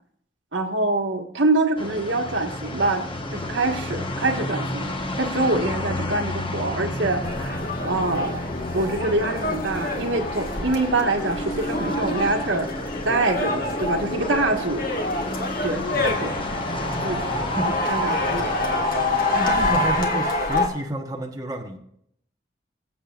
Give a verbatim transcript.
然后他们当时可能也要转型吧，就是开始开始转型，但只有我一个人在这干这个活，而且，嗯，我就觉得压力很大，因为总因为一般来讲实习生我们是有 matter 带着，对吧？就是一个大组，对，嗯，那为什么这个实习生他们就让你